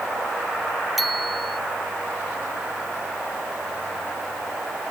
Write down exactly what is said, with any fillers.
(no speech)